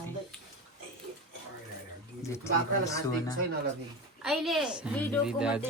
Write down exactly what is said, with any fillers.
अहिले भिडियोको